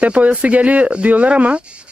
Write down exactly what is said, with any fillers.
deposu geliyor diyorlar ama